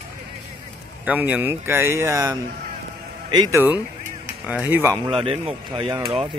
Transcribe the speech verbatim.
trong những cái ý tưởng, à, hy vọng là đến một thời gian nào đó thì